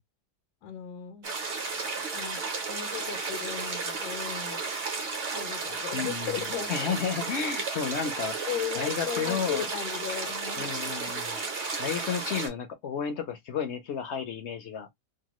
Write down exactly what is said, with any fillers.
あの、うん、そのことするので、そうなんかうん。で、ちょっとそう、なんか、で、大学の、うんうん忙しい感じで、うん、大学のチームのなんか応援とかすごい熱が入るイメージが